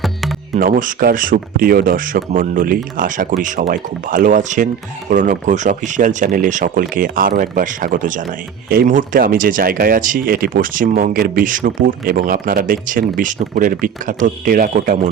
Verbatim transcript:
নমস্কার সুপ্রিয় দর্শক মণ্ডলী, আশা করি সবাই খুব ভালো আছেন। প্রণব ঘোষ অফিসিয়াল চ্যানেলে সকলকে আরও একবার স্বাগত জানাই। এই মুহূর্তে আমি যে জায়গায় আছি এটি পশ্চিমবঙ্গের বিষ্ণুপুর এবং আপনারা দেখছেন বিষ্ণুপুরের বিখ্যাত টেরাকোটা মন্দির।